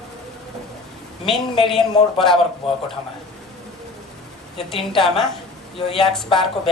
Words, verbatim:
mean median मोड बराबर भएको ठाउँमा यो तीनटामा यो एक्स बारको